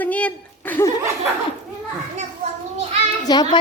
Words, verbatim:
Siapa